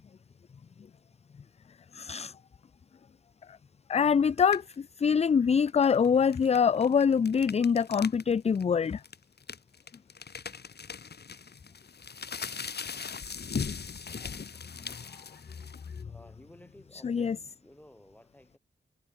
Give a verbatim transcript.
and without f- feeling weak or over overlooked it in the competitive world. Uh, humility is So often, yes. you know, what I can